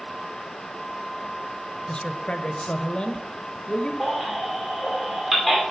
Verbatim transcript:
Mister Frederick Sutherland, will you...